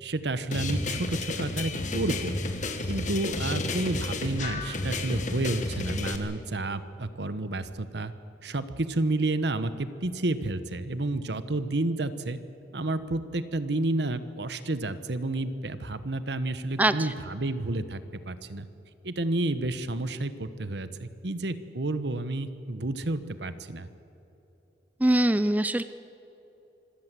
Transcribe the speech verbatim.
সেটা আসলে আমি ছোট, ছোট আকারে করব। কিন্তু আ কোনোভাবেই না সেটা আসলে হয়ে উঠছে না। নানান চাপ, আ কর্মব্যস্ততা সবকিছু মিলিয়ে না আমাকে পিছিয়ে ফেলছে এবং যত দিন যাচ্ছে আমার প্রত্যেকটা দিনই না কষ্টে যাচ্ছে এবং এই ব্যা ভাবনাটা আমি আসলে আচ্ছা। কোনোভাবেই ভুলে থাকতে পারছি না। এটা নিয়েই বেশ সমস্যায় পড়তে হয়েছে। কি যে করব আমি বুঝে উঠতে পারছি না। হুম, আসলে